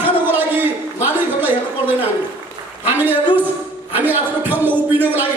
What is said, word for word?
खानको लागि मालिकहरूलाई हेर्नु पर्दैन हामी हामीले हेर्नुहोस् हामी आफ्नो ठाउँमा उभिनको लागि